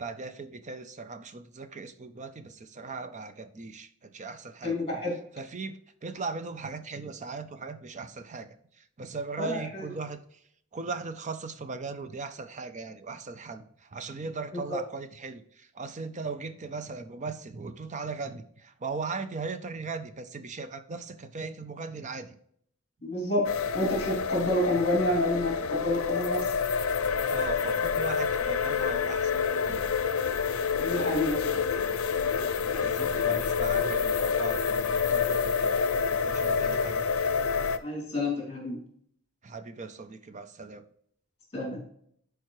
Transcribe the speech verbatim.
بعدها فيلم تاني الصراحة مش متذكر اسمه دلوقتي، بس الصراحة ما عجبنيش، كانش أحسن فيلم حاجة. بحب. ففي بيطلع منهم حاجات حلوة ساعات وحاجات مش أحسن حاجة. بس أنا من رأيي كل واحد كل واحد يتخصص في مجاله، ودي أحسن حاجة يعني وأحسن حل عشان يقدر يطلع بالظبط. كواليتي حلو. أصل أنت لو جبت مثلا ممثل وقلت له تعالى غني، ما هو عادي هيقدر يغني بس مش هيبقى بنفس كفاءة المغني العادي. بالظبط، وانت مش هتتقبله كمغني، انا لازم اتقبله كممثل. اه، فكل واحد يبقى مجاله أحسن في مجاله. دي حقيقة. عايزين نبقى نسمع أغاني مع بعض ونظبط الدنيا. أنت مش عايز أي حاجة؟ عايز سلامتك يا حبيبي. حبيبي يا صديقي، مع السلامة. سلام.